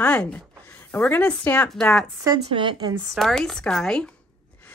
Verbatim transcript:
And we're going to stamp that sentiment in Starry Sky.